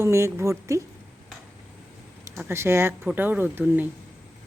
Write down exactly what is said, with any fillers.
মেঘ ভর্তি, আকাশে এক ফোঁটাও রোদ্দুর নেই।